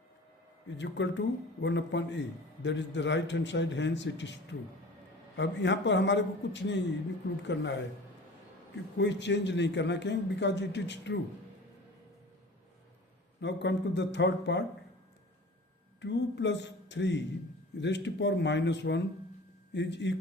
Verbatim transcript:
is equal to one upon a, that is the right hand side, hence it is true. अब यहाँ पर हमारे को कुछ नहीं इंक्लूड करना है, कि कोई चेंज नहीं करना, क्यों? Because it is true. Now come to the third part. Two plus three raised power minus one is